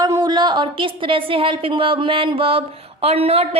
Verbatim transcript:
formula और किस तरह से हेल्पिंग वर्ब, मैन वर्ब और नॉट